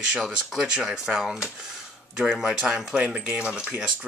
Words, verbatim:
show this glitch I found during my time playing the game on the P S three.